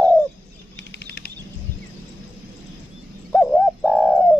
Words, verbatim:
(no speech)